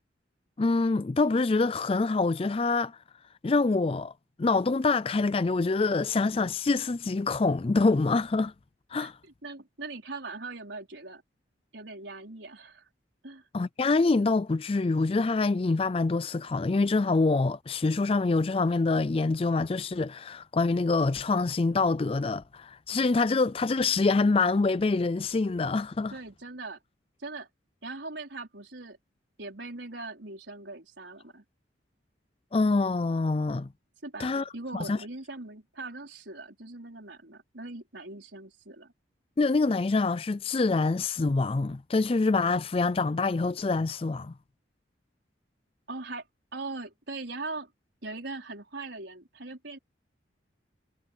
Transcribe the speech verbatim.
嗯，倒不是觉得很好，我觉得它让我脑洞大开的感觉，我觉得想想细思极恐，你懂吗？那那你看完后有没有觉得有点压抑啊？哦，压抑倒不至于，我觉得它还引发蛮多思考的，因为正好我学术上面有这方面的研究嘛，就是关于那个创新道德的，其实它这个它这个实验还蛮违背人性的。对，真的真的。然后后面他不是也被那个女生给杀了吗？嗯，是吧？他如果我我好像是印象没，他好像死了，就是那个男的，那个男医生死了。那个那个男医生好像是自然死亡，对，确实是把他抚养长大以后自然死亡。哦，还哦对，然后有一个很坏的人，他就变